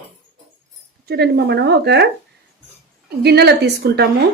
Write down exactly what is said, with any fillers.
చూడండి మనం ఒక గిన్నెలో తీసుకుంటాము.